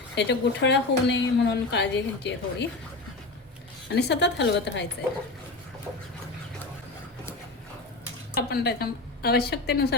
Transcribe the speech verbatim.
याच्या गुठळ्या होऊ नये म्हणून काळजी घ्यायची आहे थोडी आणि सतत हलवत राहायचं आहे. आपण त्याच्या आवश्यकतेनुसार